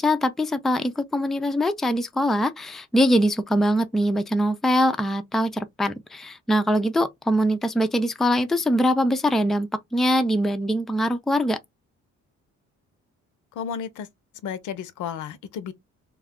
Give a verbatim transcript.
Ya, tapi setelah ikut komunitas baca di sekolah, dia jadi suka banget nih baca novel atau cerpen. Nah, kalau gitu komunitas baca di sekolah itu seberapa besar ya dampaknya dibanding pengaruh keluarga? Komunitas baca di sekolah itu